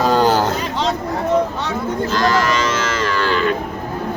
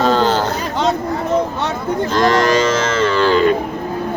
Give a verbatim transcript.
Ah. Ah.